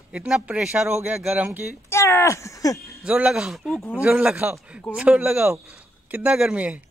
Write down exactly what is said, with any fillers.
इतना प्रेशर हो गया गरम की। जोर लगाओ, जोर लगाओ, जोर लगाओ। कितना गर्मी है।